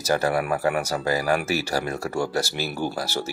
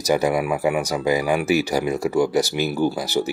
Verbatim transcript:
cadangan makanan sampai nanti hamil ke dua belas minggu masuk